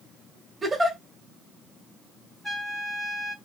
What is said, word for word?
(no speech)